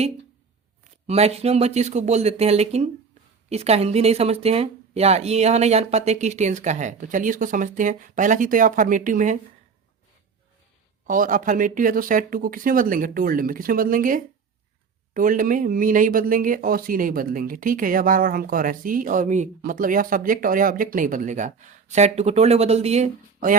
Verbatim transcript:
Maximum बच्चे इसको बोल देते हैं लेकिन इसका हिंदी नहीं समझते हैं या ये यहाँ नहीं जान पाते किस टेंस का है। तो चलिए इसको समझते हैं। पहला चीज़ तो यह अफर्मेटिव में है और अफर्मेटिव है तो सेड टू को किस में बदलेंगे, टोल्ड में। किस में बदलेंगे, टोल्ड में। मी नहीं बदलेंगे और सी नहीं बदलेंगे, ठीक है। यह बार बार हम कह रहे हैं सी और मी, मतलब यह सब्जेक्ट और यह ऑब्जेक्ट नहीं बदलेगा। सेड टू को टोल्ड में बदल दिए और